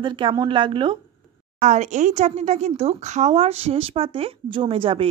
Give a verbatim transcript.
আপনাদের কেমন লাগলো। আর এই চাটনিটা কিন্তু খাওয়ার শেষ পাতে জমে যাবে।